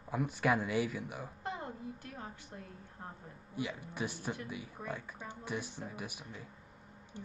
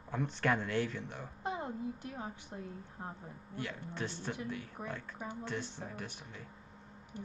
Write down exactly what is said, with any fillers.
I'm not Scandinavian though. Well, you do actually have it. Yeah, distantly, like distantly, so distantly.